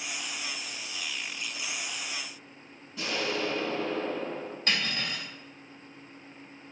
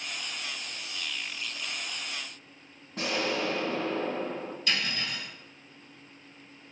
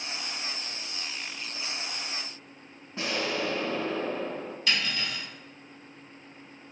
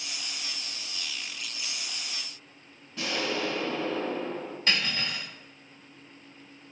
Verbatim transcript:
(no speech)